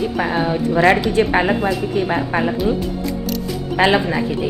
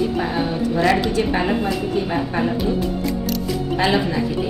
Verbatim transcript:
વરાળથી જે પાલક વાપી તે પાલકની પાલક નાખી દઈએ.